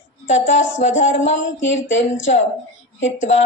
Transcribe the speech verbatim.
ततः स्वधर्मं कीर्तिं च हित्वा